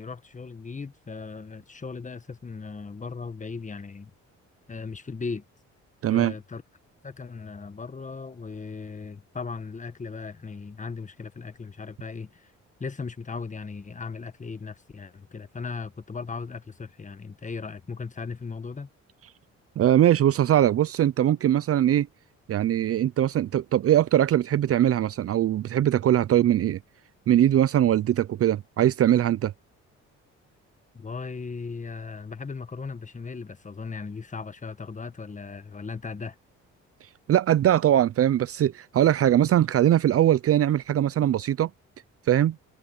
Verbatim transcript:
رحت شغل جديد، فالشغل ده اساسا بره بعيد يعني، آه، مش في البيت. تمام. آه، طب سكن بره، وطبعا الاكل بقى يعني عندي مشكله في الاكل، مش عارف بقى ايه. لسه مش متعود يعني اعمل اكل ايه بنفسي يعني وكده، فانا كنت برضه عاوز اكل صحي يعني. انت ايه رايك؟ ممكن تساعدني في الموضوع ده؟ آه ماشي، بص هساعدك. بص انت ممكن مثلا ايه، يعني انت مثلا طب, طب ايه اكتر اكله بتحب تعملها مثلا او بتحب تاكلها؟ طيب من ايه، من ايد مثلا والدتك وكده عايز تعملها انت؟ والله، آه، بحب المكرونه البشاميل، بس اظن يعني دي صعبه شويه، تاخد وقت ولا ولا انت قدها؟ لا قدها طبعا فاهم، بس هقول لك حاجه مثلا، خلينا في الاول كده نعمل حاجه مثلا بسيطه، فاهم؟